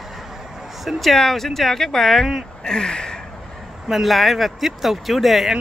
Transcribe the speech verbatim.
Xin chào, xin chào các bạn. Mình lại và tiếp tục chủ đề ăn